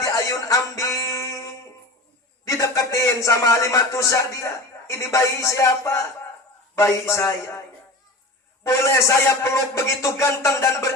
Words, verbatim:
ayun ambing dideketin sama Alimatusya dia. Ini bayi siapa? Bayi saya. Boleh saya peluk begitu ganteng dan ber